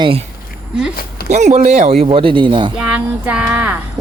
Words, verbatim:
ยังบ่แล้วอยู่บ่ได้ดีนะยังจ้า